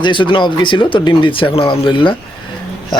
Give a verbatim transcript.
যে সেদিন অফ গেছিল তো ডিম দিচ্ছে এখন আলহামদুলিল্লাহ।